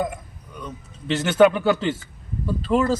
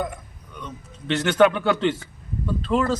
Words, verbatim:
business तर आपण करतोयच, पण थोडंसं